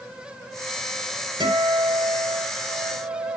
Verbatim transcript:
(no speech)